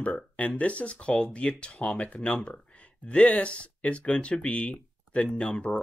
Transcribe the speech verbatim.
number, and this is called the atomic number. This is going to be the number